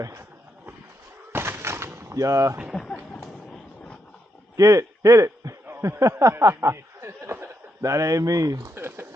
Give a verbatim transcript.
Yeah. Get it. Hit it. No, that ain't me. That ain't me.